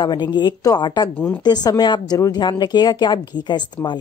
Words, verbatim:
बनेंगे। एक तो आटा गूंदते समय आप जरूर ध्यान रखिएगा कि आप घी का इस्तेमाल